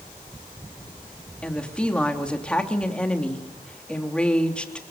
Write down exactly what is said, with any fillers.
And the feline was attacking an enemy, enraged